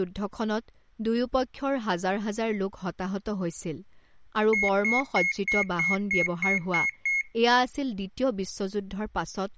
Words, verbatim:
যুদ্ধখনত দুয়োপক্ষৰ হাজাৰ হাজাৰ লোক হতাহত হৈছিল আৰু বৰ্মসজ্জিত বাহন ব্যৱহাৰ হোৱা এয়া আছিল দ্বিতীয় বিশ্বযুদ্ধৰ পাছত